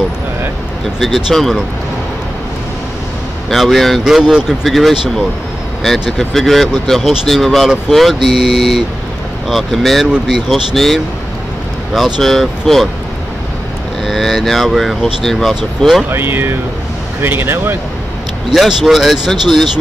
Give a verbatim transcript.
Alright. Configure terminal. Now we are in global configuration mode. And to configure it with the hostname of router four, the uh, command would be hostname router four. And now we're in hostname router four. Are you creating a network? Yes, well essentially this